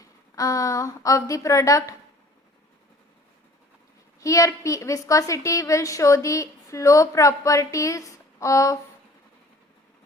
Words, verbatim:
uh, of the product. Here P viscosity will show the flow properties of